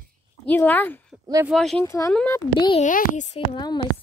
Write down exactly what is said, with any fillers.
E lá, levou a gente lá numa B R, sei lá, uma